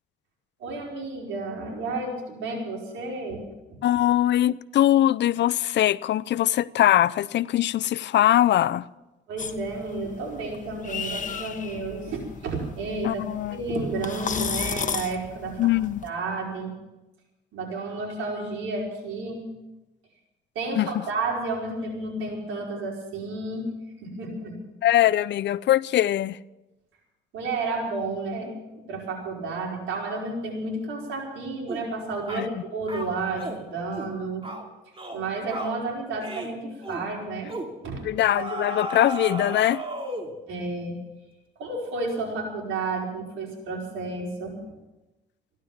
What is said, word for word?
Oi, amiga. E aí, tudo bem com você? Oi, tudo, e você? Como que você tá? Faz tempo que a gente não se fala. Pois é, menina, eu tô bem também, graças a Deus. Ei, tava aqui lembrando, né, da época da Hum. faculdade, bateu uma nostalgia aqui. Tenho saudades e ao mesmo tempo não tenho tantas assim. Sério, amiga, por quê? Mulher, era bom, né, ir pra faculdade e tal, mas ao mesmo tempo muito cansativo, né, passar o dia todo lá estudando. Mas é bom as amizades que a gente faz, né? Verdade, leva pra vida, né? É, como foi sua faculdade? Como foi esse processo?